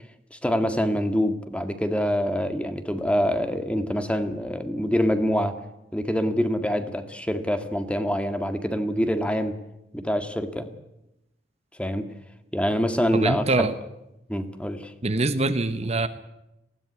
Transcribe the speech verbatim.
تشتغل مثلا مندوب، بعد كده يعني تبقى انت مثلا مدير مجموعة، بعد كده مدير مبيعات بتاعت الشركة في منطقة معينة، بعد كده المدير العام بتاع الشركة. فاهم؟ يعني انا طب مثلا انت اخدت. مم، قول لي. بالنسبة